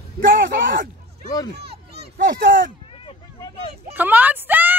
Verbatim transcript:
Go, Stan! Go, Stan! Come on, Stan!